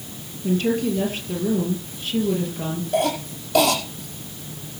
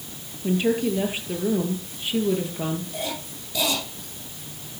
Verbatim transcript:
When Turkey left the room, she would have gone